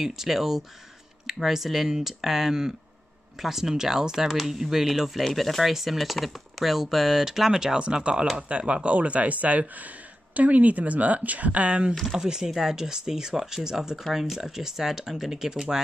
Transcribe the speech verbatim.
cute little Rosalind um, Platinum gels. They're really, really lovely, but they're very similar to the Brill Bird Glamour gels, and I've got a lot of that. Well, I've got all of those, so don't really need them as much. Um, obviously, they're just the swatches of the chromes that I've just said I'm going to give away.